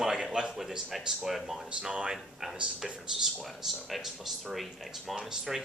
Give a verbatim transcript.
What I get left with is x squared minus nine, and this is difference of squares, so x plus three, x minus three.